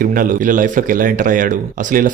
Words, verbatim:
criminal వీళ్ళ life లోకి ఎలా ఎంటర్ అయ్యాడు, అసలు ఇలా